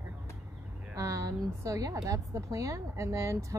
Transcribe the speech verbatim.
Um, so yeah, that's the plan. And then tomorrow